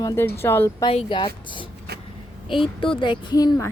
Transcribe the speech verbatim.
আমাদের জলপাই গাছ এই তো দেখেন